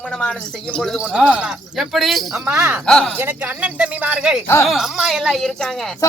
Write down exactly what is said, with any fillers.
செய்யும் பொழுது எப்படி அம்மா எனக்கு அண்ணன் தம்பிமார்கள் அம்மா எல்லாம் இருக்காங்க.